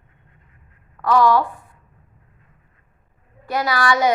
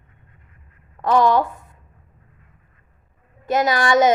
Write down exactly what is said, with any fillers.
of canal